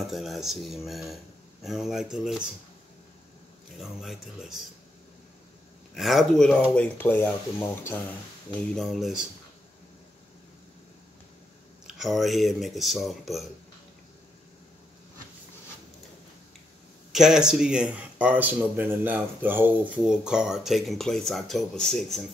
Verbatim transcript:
Nothing I see, man. They don't like to listen. They don't like to listen. And how do it always play out the most time when you don't listen? Hard head make a soft butt. Cassidy and Arsenal been announced, the whole full card taking place October sixth in